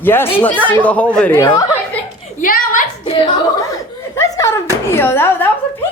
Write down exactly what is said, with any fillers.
Yes, they let's see the whole video. Yeah, let's do. That's not a video. That, that was a picture.